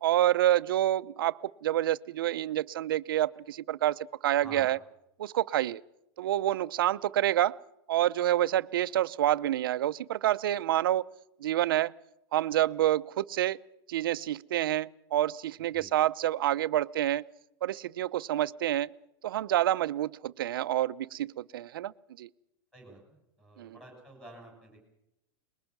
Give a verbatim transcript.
और जो आपको ज़बरदस्ती जो है इंजेक्शन देके या फिर किसी प्रकार से पकाया गया हाँ। है, उसको खाइए। तो वो वो नुकसान तो करेगा और जो है वैसा टेस्ट और स्वाद भी नहीं आएगा। उसी प्रकार से मानव जीवन है, हम जब खुद से चीज़ें सीखते हैं और सीखने के जी। साथ जब आगे बढ़ते हैं, परिस्थितियों को समझते हैं, तो हम ज़्यादा मजबूत होते हैं और विकसित होते हैं, है ना? जी। सही बात है। अ, हुँ, बड़ा अच्छा उदाहरण आपने देखिए